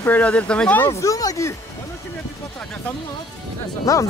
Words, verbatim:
Perdeu dele também mais de novo? Mais uma aqui. Olha o time aqui botar, já tá no alto. Não,